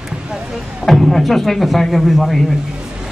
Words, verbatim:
I'd just like to thank everybody here.